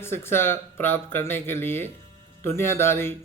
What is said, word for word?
शिक्षा प्राप्त करने के लिए दुनियादारी